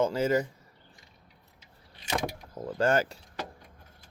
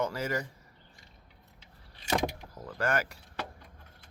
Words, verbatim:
alternator, pull it back.